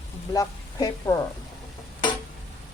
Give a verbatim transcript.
black pepper.